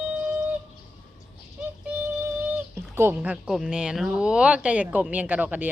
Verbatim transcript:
กลมค่ะกลมแน่นะลูกใจอย่ากลมเอียงกระดอกกระเดีย